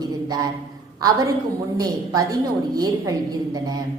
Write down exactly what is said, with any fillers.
இருந்தார். அவருக்கு முன்னே பதினோரு ஏர்கள் இருந்தன.